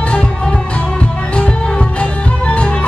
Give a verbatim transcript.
(no speech)